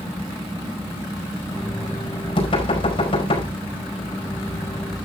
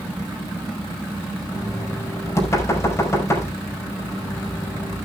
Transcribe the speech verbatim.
(no speech)